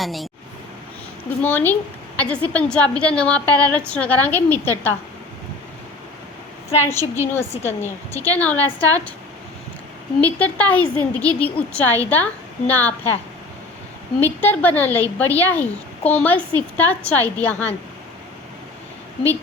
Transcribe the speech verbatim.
Good morning. ਅੱਜ ਅਸੀਂ ਪੰਜਾਬੀ ਦਾ ਨਵਾਂ ਪੈਰਾ ਰਚਨਾ ਕਰਾਂਗੇ, ਮਿੱਤਰਤਾ, ਫਰੈਂਡਸ਼ਿਪ ਜਿਹਨੂੰ ਅਸੀਂ ਕਹਿੰਦੇ ਹਾਂ। ਠੀਕ ਹੈ, ਨਾਓ ਲੈਟਸ ਸਟਾਰਟ। ਮਿੱਤਰਤਾ ਹੀ ਜ਼ਿੰਦਗੀ ਦੀ ਉਚਾਈ ਦਾ ਨਾਪ ਹੈ। ਮਿੱਤਰ ਬਣਨ ਲਈ ਬੜੀਆਂ ਹੀ ਕੋਮਲ ਸਿਫਤਾਂ ਚਾਹੀਦੀਆਂ ਹਨ।